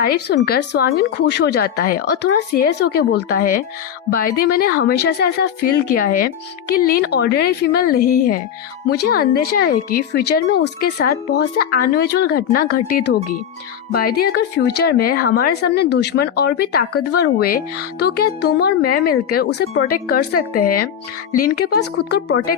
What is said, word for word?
तारीफ सुनकर स्वांगयुन खुश हो जाता है और थोड़ा सीरियस होकर बोलता है, बाय द वे मैंने हमेशा से ऐसा फील किया है कि लिन ऑर्डिनरी फीमेल नहीं है। मुझे अंदेशा है कि फ्यूचर में उसके साथ बहुत से अनयूजुअल घटना घटित होगी। बाय द वे अगर फ्यूचर में हमारे सामने दुश्मन और भी ताकतवर हुए तो क्या तुम और मैं मिलकर उसे प्रोटेक्ट कर सकते हैं? लिन के पास खुद को प्रोटेक्ट